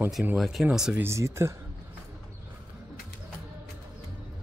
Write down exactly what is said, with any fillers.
Continuar aqui nossa visita.